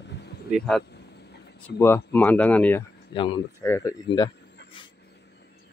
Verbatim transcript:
lihat sebuah pemandangan ya yang menurut saya itu indah.